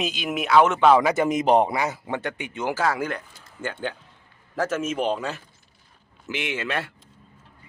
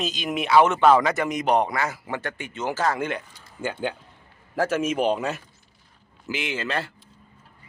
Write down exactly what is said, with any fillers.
มีอินมีเอาหรือเปล่าน่าจะมีบอกนะมันจะติดอยู่ข้างๆนี่แหละเนี่ยเนี่ยน่าจะมีบอกนะมีเห็นไหม